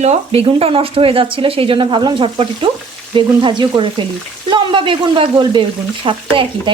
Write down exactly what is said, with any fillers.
বেগুনটাও নষ্ট হয়ে যাচ্ছিলো, সেই জন্য ভাবলাম ঝটপট একটু বেগুন ভাজিও করে ফেলি। লম্বা বেগুন বা গোল বেগুন স্বাদ তো একই, তাই